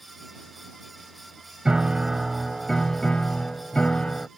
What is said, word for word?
(no speech)